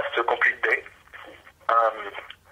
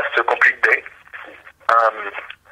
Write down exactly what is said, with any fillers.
That's a complete day. Um,